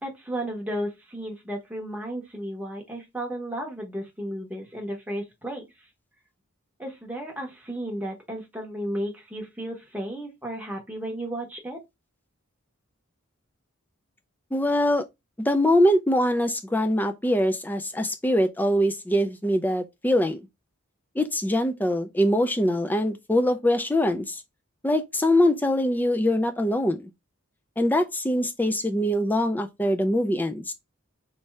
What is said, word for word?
It's one of those scenes that reminds me why I fell in love with Disney movies in the first place. Is there a scene that instantly makes you feel safe or happy when you watch it? Well, the moment Moana's grandma appears as a spirit always gives me that feeling. It's gentle, emotional, and full of reassurance, like someone telling you you're not alone. And that scene stays with me long after the movie ends.